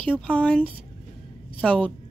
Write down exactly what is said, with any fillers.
coupons. So